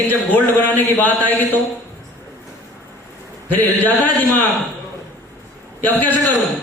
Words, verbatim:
जब गोल्ड बनाने की बात आएगी तो फिर हिल जाता है दिमाग, अब कैसे करूं।